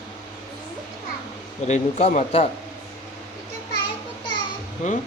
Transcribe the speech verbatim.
रेणुका माता. हं?